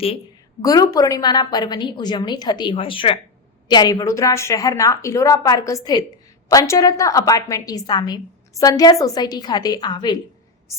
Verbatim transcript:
તે ગુરુ પૂર્ણિમાના પર્વની ઉજવણી થતી હોય છે ત્યારે વડોદરા શહેરના ઇલોરા પાર્ક સ્થિત પંચરત્ન અપાર્ટમેન્ટની સામે સંધ્યા સોસાયટી ખાતે આવેલ